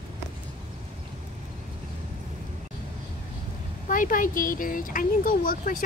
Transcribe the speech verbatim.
Bye bye, gators. I'm gonna go look for some